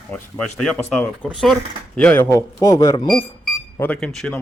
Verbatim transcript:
Ось, бачите, я поставив курсор, я його повернув отаким чином.